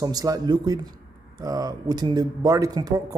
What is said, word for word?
some slight liquid uh, within the body compo